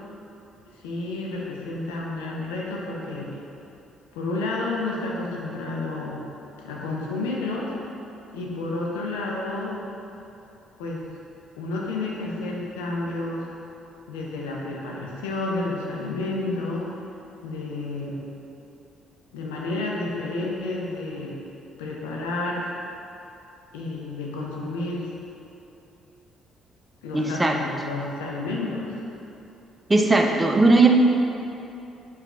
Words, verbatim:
sí representa un gran reto porque por un lado uno está acostumbrado a consumirlos y por otro lado pues uno tiene que hacer cambios desde la preparación de los alimentos, de, de maneras diferentes de preparar y de consumir los, Exacto. los alimentos. Exacto. Bueno, ya